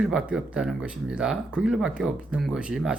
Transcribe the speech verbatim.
일밖에 없다는 것입니다. 그 일밖에 없는 것이